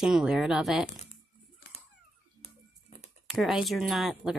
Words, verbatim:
acting weird of it. Your eyes are not literally